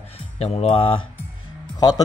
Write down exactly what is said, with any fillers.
dòng loa khó tính